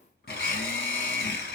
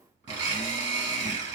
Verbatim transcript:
(no speech)